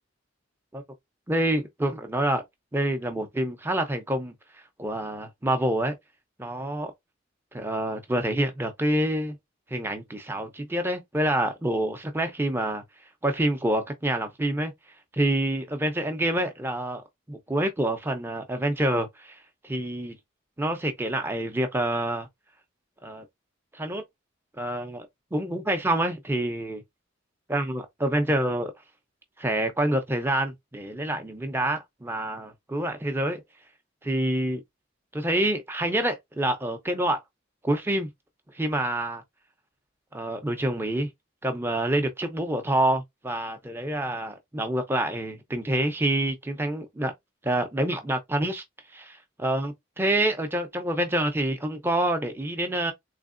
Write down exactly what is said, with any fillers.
Ờ, đây tôi phải nói là đây là một phim khá là thành công của Marvel ấy. Nó ờ, vừa thể hiện được cái hình ảnh kỹ xảo chi tiết ấy với là độ sắc nét khi mà quay phim của các nhà làm phim ấy. Thì Avengers Endgame ấy là bộ cuối của phần uh, Avengers, thì nó sẽ kể lại việc ờ, ờ, Thanos ờ, búng búng tay xong ấy, thì um, Avengers sẽ quay ngược thời gian để lấy lại những viên đá và cứu lại thế giới. Thì tôi thấy hay nhất ấy là ở cái đoạn cuối phim, khi mà ờ, đội trưởng Mỹ cầm ờ, lên được chiếc búa của Thor, và từ đấy là đảo ngược lại tình thế khi chiến thắng đã, đã đánh bại được Thanos. Ờ, thế ở trong trong Avenger thì ông có để ý đến ờ,